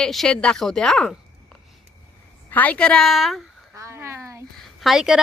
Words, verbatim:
शेत दाखवते. हा हाय करा, हाय हाय करा.